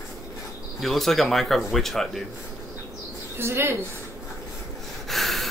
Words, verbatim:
Dude, it looks like a Minecraft witch hut, dude. Because it is.